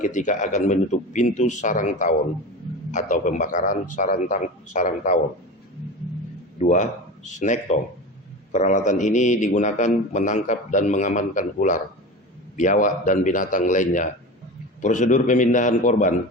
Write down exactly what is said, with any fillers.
ketika akan menutup pintu sarang tawon atau pembakaran sarang, sarang tawon. Dua. Snake tong. Peralatan ini digunakan menangkap dan mengamankan ular, biawak, dan binatang lainnya. Prosedur pemindahan korban